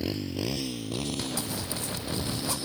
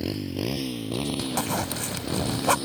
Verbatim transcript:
(no speech)